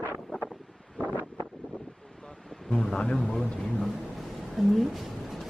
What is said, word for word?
그럼 라면 먹으면 되겠나? 아니